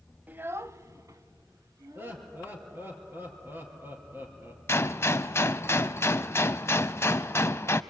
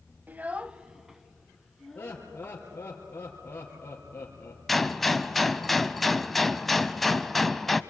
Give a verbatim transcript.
Hello?